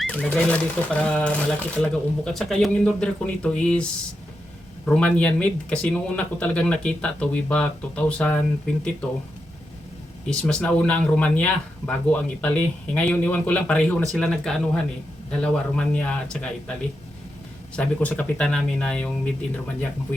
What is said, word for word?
Ilagay lang dito para malaki talaga umbok. At saka yung in-order ko nito is Romanian made. Kasi nung una ko talagang nakita to way back twenty twenty-two is mas nauna ang Romania bago ang Italy. E ngayon iwan ko lang pareho na sila nagkaanuhan eh. Dalawa, Romania at saka Italy. Sabi ko sa kapitan namin na yung made in Romania